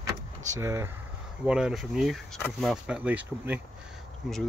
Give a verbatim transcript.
It's uh, one earner from new. It's come from Alphabet Lease Company. It comes with